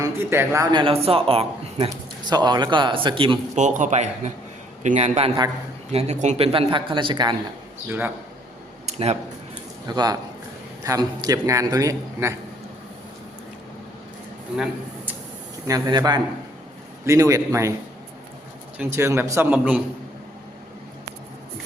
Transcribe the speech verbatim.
ที่แตกร้าวเนี่ยเราซ้อออกนะซ้อออกแล้วก็สกิมโป๊ะเข้าไปนะเป็นงานบ้านพักงั้นจะคงเป็นบ้านพักข้าราชการนะดูแล้วนะครับแล้วก็ทำเก็บงานตรงนี้นะตรงนั้นเก็บงานภายในบ้านรีโนเวทใหม่เชิงๆแบบซ่อมบำรุง